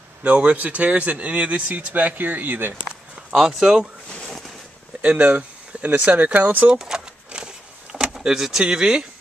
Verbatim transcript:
No rips or tears in any of the seats back here either. Also, in the in the center console, there's a T V.